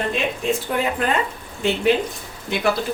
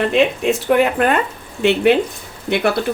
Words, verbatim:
test করে আপনারা দেখবেন যে কতটুকু